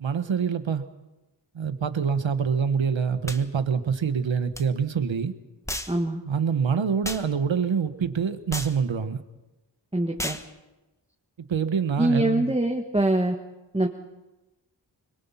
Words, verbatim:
மனசு சரியில்லைப்பா, அதை பார்த்துக்கலாம், சாப்பிட்றதுக்கெலாம் முடியலை, அப்புறமேல் பார்த்துக்கலாம், பசி எடுக்கல எனக்கு அப்படின்னு சொல்லி ஆமாம் அந்த மனதோட அந்த உடலையும் ஒப்பிட்டு நாசம் பண்ணுறாங்க. கண்டிப்பாக. இப்போ எப்படின்னா நீங்கள் வந்து இப்போ இந்த